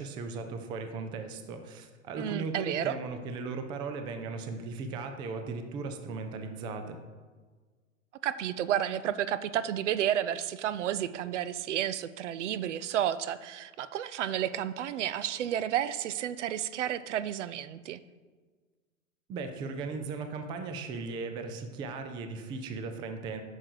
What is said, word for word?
se usato fuori contesto. Alcuni Mh, è autori vero. temono che le loro parole vengano semplificate o addirittura strumentalizzate. Ho capito, guarda, mi è proprio capitato di vedere versi famosi cambiare senso tra libri e social, ma come fanno le campagne a scegliere versi senza rischiare travisamenti? Beh, chi organizza una campagna sceglie versi chiari e difficili da fraintendere